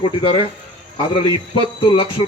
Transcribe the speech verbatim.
ಕೊಟ್ಟಿದ್ದಾರೆ. ಅದರಲ್ಲಿ ಇಪ್ಪತ್ತು ಲಕ್ಷ